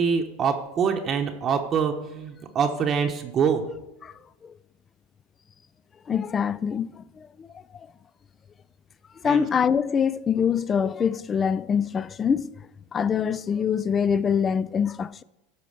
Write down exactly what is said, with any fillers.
opcode and op operands go. Exactly. Some And I S As used uh, fixed length instructions, others use variable length instructions.